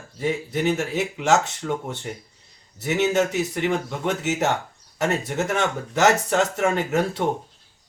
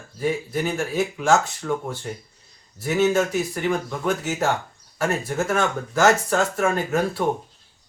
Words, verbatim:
જે જેની અંદર એક લાખ શ્લોકો છે, જેની અંદરથી શ્રીમદ ભગવદ્ ગીતા અને જગતના બધા જ શાસ્ત્ર અને ગ્રંથો